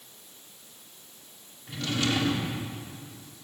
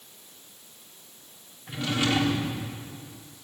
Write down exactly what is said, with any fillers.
(no speech)